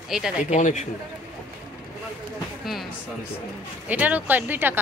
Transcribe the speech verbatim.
এইটা দেখেন, এটা অনেক সুন্দর। হুম, এটারও দুইটা